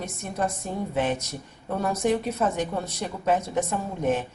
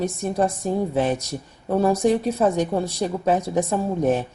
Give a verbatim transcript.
Me sinto assim, Ivete. Eu não sei o que fazer quando chego perto dessa mulher.